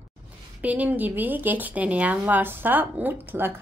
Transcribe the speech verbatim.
Benim gibi geç deneyen varsa mutlaka